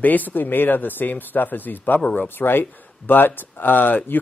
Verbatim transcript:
basically made out of the same stuff as these Bubba ropes, right? But uh, you